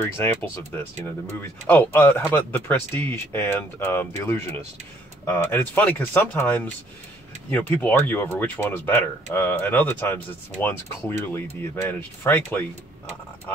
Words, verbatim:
examples of this, you know, the movies. Oh, uh, how about The Prestige and um, The Illusionist? Uh, and it's funny because sometimes, you know, people argue over which one is better, uh, and other times it's one's clearly the advantage. Frankly, uh,